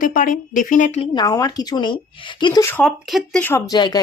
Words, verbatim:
পারেন, ডেফিনেটলি নাও আর কিছু নেই, কিন্তু সব ক্ষেত্রে সব জায়গায়